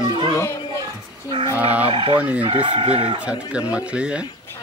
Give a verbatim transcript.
Uh, born in this village at Kemakli, eh?